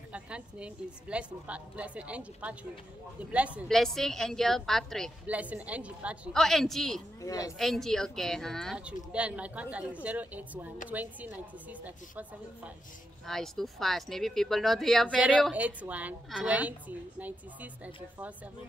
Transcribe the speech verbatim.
account name is Blessing Pat Blessing Angie Patrick. The Blessing. Blessing Angel Patrick. Blessing Angie Patrick. Oh, N G. Yes. N G. Okay. Huh? Patrick. Then my contact is zero eight one twenty ninety-six thirty-four seventy-five. Ah, it's too fast. Maybe people not hear very well. zero eight one twenty ninety-six thirty-four seventy-five.